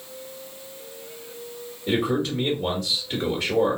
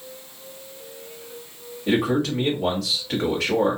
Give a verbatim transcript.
It occurred to me at once to go ashore.